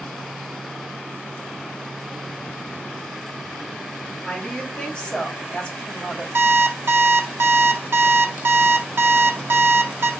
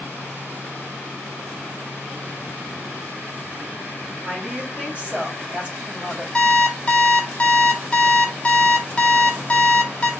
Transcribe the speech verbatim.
Why do you think so? Asked her mother.